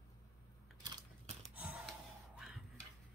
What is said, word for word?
(no speech)